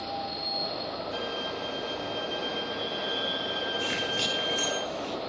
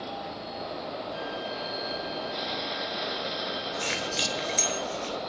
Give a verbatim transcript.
(no speech)